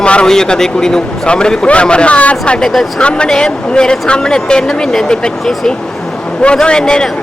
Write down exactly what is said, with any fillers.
ਮਾਰ ਹੋਈ ਹੈ ਕਦੇ ਕੁੜੀ ਨੂੰ ਸਾਹਮਣੇ ਵੀ ਕੁੱਟਿਆ ਮਾਰਿਆ ਮਾਰ ਸਾਡੇ ਕੋਲ ਸਾਹਮਣੇ ਮੇਰੇ ਸਾਹਮਣੇ ਤਿੰਨ ਮਹੀਨੇ ਦੀ ਬੱਚੀ ਸੀ ਉਦੋਂ ਇਹਨੇ